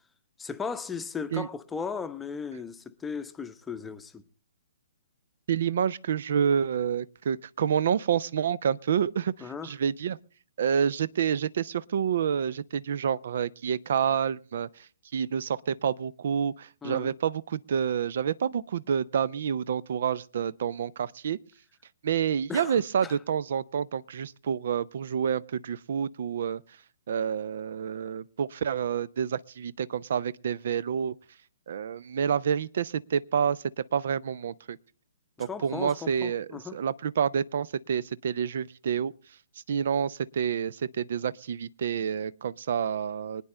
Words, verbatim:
Je sais pas si c'est le cas Et pour toi, mais c'était ce que je faisais aussi. c'est l'image que je que, que que mon enfance manque un peu, je Hein. vais dire. Euh, j'étais j'étais surtout euh, j'étais du genre euh, qui est calme, euh, qui ne sortait pas beaucoup. J'avais Mhm. pas beaucoup de j'avais pas beaucoup de d'amis ou d'entourage de- dans mon quartier. Mais il y avait ça de temps en temps, donc juste pour, euh, pour jouer un peu du foot ou euh, euh, pour faire euh, des activités comme ça avec des vélos. Euh, mais la vérité, c'était pas, c'était pas vraiment mon truc. Je Donc pour comprends, moi, je comprends. c'est, c'est- Mhm. la plupart des temps, c'était, c'était les jeux vidéo. Sinon, c'était, c'était des activités euh, comme ça